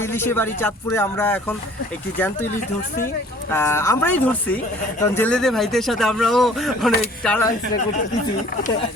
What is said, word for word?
ইলিশের বাড়ি চাঁদপুরে আমরা এখন একটি জ্যান্ত ইলিশ ধরছি, আমরাই ধরছি, কারণ জেলেদের ভাইদের সাথে আমরাও অনেক টানা করতেছি।